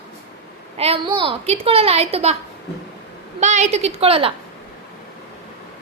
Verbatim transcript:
ಅಮ್ಮೋ ಕಿತ್ಕೊಳ್ಳಲ್ಲ, ಆಯಿತು ಬಾ ಬಾ, ಆಯಿತು ಕಿತ್ಕೊಳ್ಳಲ್ಲ.